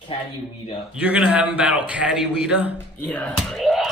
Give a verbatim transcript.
Caddy Weeda. You're gonna have him battle Caddy Weeda? Yeah.